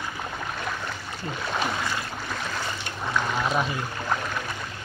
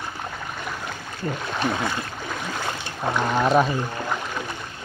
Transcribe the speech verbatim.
Parah ya.